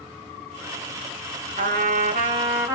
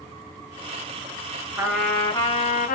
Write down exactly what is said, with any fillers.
(no speech)